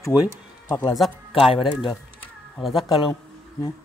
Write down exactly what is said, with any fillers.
chuối hoặc là rắc cài vào đây được, hoặc là rắc ca lông nhé.